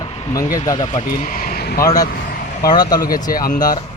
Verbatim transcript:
मंगेशदादा पाटील पारोळा पारोळा तालुक्याचे आमदार